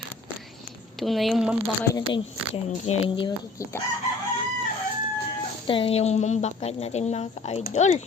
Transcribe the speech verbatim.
Ito na yung mambakay natin. Kaya hindi, hindi makikita. Ito na yung mambakay natin mga ka-idol.